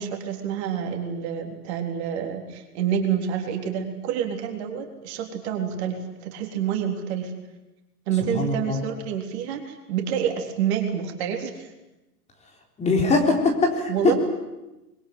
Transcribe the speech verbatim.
مش فاكرة اسمها ال بتاع ال النجم مش عارفة إيه كده، كل مكان دوّة الشط بتاعه مختلف، أنت تحس المَيّة مختلفة، لمّا سبحان تنزل تعمل الله. snorkeling فيها بتلاقي أسماك مختلفة. والله